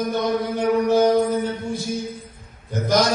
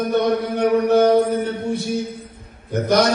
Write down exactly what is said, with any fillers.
വർഗങ്ങൾ കൊണ്ട് നിന്നെ പൂശി എത്താൻ